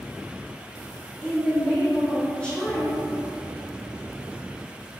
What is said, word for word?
In the name of our child,